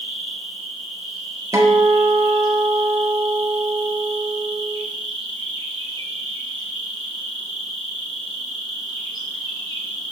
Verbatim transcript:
(no speech)